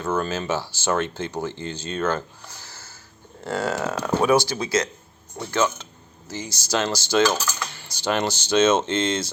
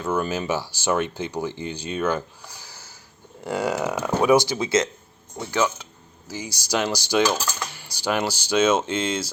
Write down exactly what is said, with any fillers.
remember. Sorry, people that use euro. Uh, what else did we get? We got the stainless steel. Stainless steel is